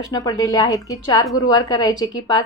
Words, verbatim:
प्रश्न पडलेले आहेत की चार गुरुवार करायचे की पाच